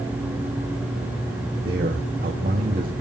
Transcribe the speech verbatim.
They're outrunning the